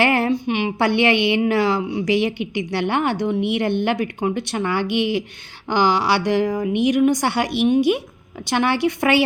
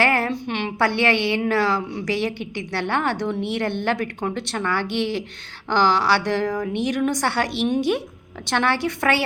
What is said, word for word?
ಪಲ್ಯ ಏನು ಬೇಯಕ್ಕಿಟ್ಟಿದ್ನಲ್ಲ ಅದು ನೀರೆಲ್ಲ ಬಿಟ್ಕೊಂಡು ಚೆನ್ನಾಗಿ ಅದು ನೀರನ್ನು ಸಹ ಇಂಗಿ ಚೆನ್ನಾಗಿ ಫ್ರೈ